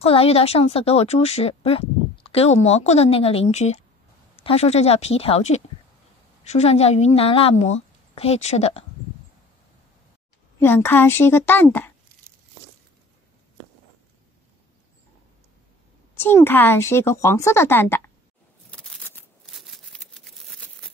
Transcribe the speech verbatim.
后来遇到上次给我猪食不是给我蘑菇的那个邻居，他说这叫皮条菌，书上叫云南辣蘑，可以吃的。远看是一个蛋蛋，近看是一个黄色的蛋蛋。